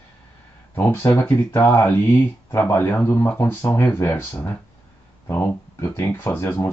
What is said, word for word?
Então observa que ele está ali trabalhando numa condição reversa, né? Então eu tenho que fazer as modificações